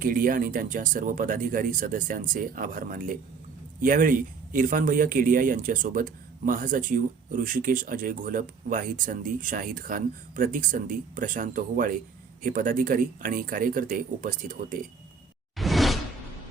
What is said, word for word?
केडिया आणि त्यांच्या सर्व पदाधिकारी सदस्यांचे आभार मानले। यावेळी इरफान भैया केडिया यांच्यासोबत महासचिव ऋषिकेश अजय घोलप, वाहिद संधी, शाहिद खान, प्रतीक संधी, प्रशांत होवाळे हे पदाधिकारी आणि कार्यकर्ते उपस्थित होते।